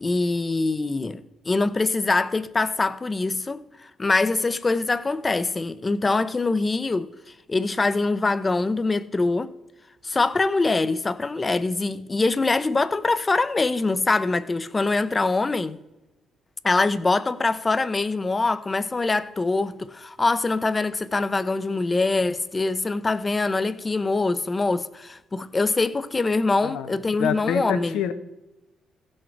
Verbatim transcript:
e, e não precisar ter que passar por isso, mas essas coisas acontecem. Então, aqui no Rio, eles fazem um vagão do metrô só para mulheres, só para mulheres. E, e as mulheres botam para fora mesmo, sabe, Matheus? Quando entra homem. Elas botam pra fora mesmo, ó, começam a olhar torto. Ó, você não tá vendo que você tá no vagão de mulher? Você você não tá vendo? Olha aqui, moço, moço. Por- eu sei porque meu irmão, Ah, eu tenho um já irmão tenta homem. tirar.